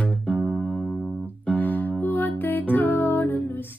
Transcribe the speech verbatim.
What they don't understand.